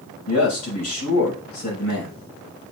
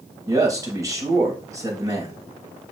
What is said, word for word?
"Yes, to be sure," said the man.